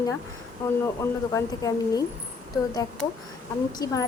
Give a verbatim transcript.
না, অন্য অন্য দোকান থেকে আমি নিই। তো দেখো আমি কি বানা